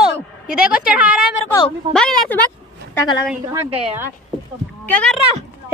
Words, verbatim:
ये देखो चढ़ा रहा है मेरे को। भाग इधर से भाग। टका लगा भाग गया। क्या कर रहा?